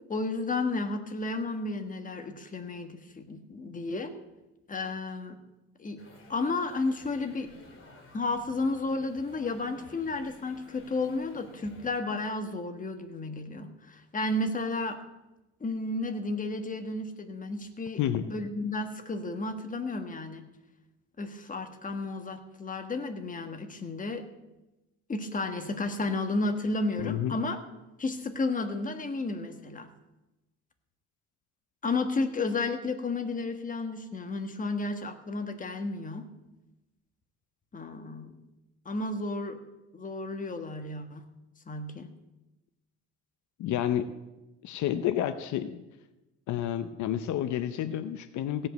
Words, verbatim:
O yüzden ne hatırlayamam bile neler üçlemeydi fi- diye. Ee, ama hani şöyle bir hafızamı zorladığımda yabancı filmlerde sanki kötü olmuyor da Türkler bayağı zorluyor gibime geliyor. Yani mesela m, ne dedin, Geleceğe Dönüş dedim, ben Hı hiçbir hı. bölümünden sıkıldığımı hatırlamıyorum yani. Öf artık amma uzattılar demedim yani, ben üçünde üç tane ise kaç tane olduğunu Hı hatırlamıyorum hı. ama hiç sıkılmadığımdan eminim mesela. Ama Türk özellikle komedileri falan düşünüyorum. Hani şu an gerçi aklıma da gelmiyor. Ha. Ama zor zorluyorlar ya sanki. Yani şeyde gerçi e, ya mesela o Geleceğe Dönmüş benim